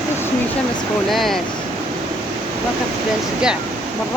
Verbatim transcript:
السميشه ما سخوناش ما كتبانش كاع.